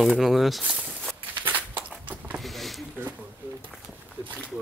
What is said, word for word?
on this.